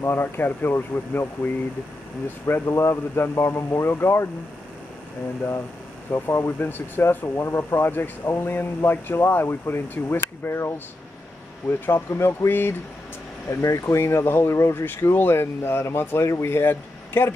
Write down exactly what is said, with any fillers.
monarch caterpillars with milkweed, and just spread the love of the Dunbar Memorial Garden. And uh, so far we've been successful. One of our projects, only in like July, we put in two whiskey barrels with tropical milkweed at Mary Queen of the Holy Rosary School, and uh, a month later we had caterpillars.